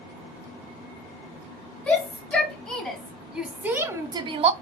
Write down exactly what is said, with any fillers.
Mister Enos, you seem to be lost.